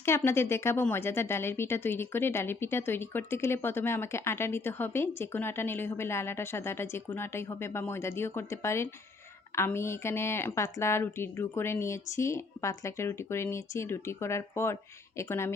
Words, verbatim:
আজকে আপনাদের দেখাবো মজাদার ডালের পিঠা তৈরি করে। ডালের পিঠা তৈরি করতে গেলে প্রথমে আমাকে আটা নিতে হবে। যে কোনো আটা নিলেই হবে, লাল আটা, সাদা আটা, যে কোনো আটাই হবে, বা ময়দা দিয়েও করতে পারেন। আমি এখানে পাতলা রুটি ডু করে নিয়েছি, পাতলা একটা রুটি করে নিয়েছি। রুটি করার পর এখন আমি